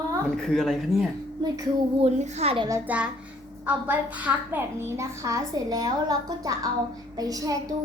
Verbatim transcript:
มันคืออะไรคะเนี่ยมันคือวุ้นค่ะเดี๋ยวเราจะเอาไปพักแบบนี้นะคะเสร็จแล้วเราก็จะเอาไปแช่ตู้